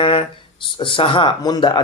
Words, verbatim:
ಸಹ ಮುಂದೆ